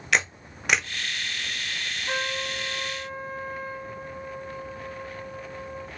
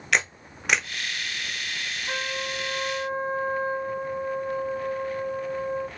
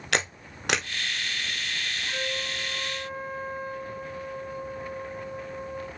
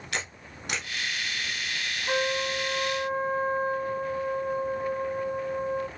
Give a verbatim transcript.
(no speech)